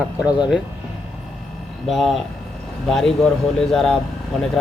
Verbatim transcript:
ভাগ করা যাবে, বা বাড়িঘর হলে যারা অনেক